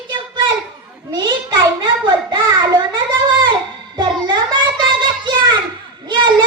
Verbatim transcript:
चप्पल मी काही न बोलता आलो ना जवळ धरलं माझा गच्च्यान मी आलो